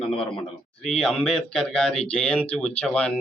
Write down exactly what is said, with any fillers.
నందవరం మండలం శ్రీ అంబేద్కర్ గారి జయంతి ఉత్సవాన్ని